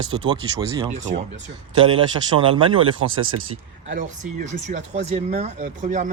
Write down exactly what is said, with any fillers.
C'est toi qui choisis, hein, bien frérot. Sûr, bien sûr. T'es allé la chercher en Allemagne ou elle est française celle-ci? Alors, si je suis la troisième main, euh, première main.